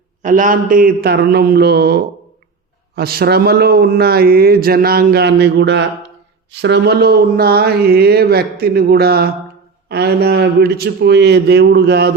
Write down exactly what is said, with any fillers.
అలాంటి తరుణంలో ఆ శ్రమలో ఉన్న ఏ జనాంగాన్ని కూడా, శ్రమలో ఉన్న ఏ వ్యక్తిని కూడా ఆయన విడిచిపోయే దేవుడు కాదు.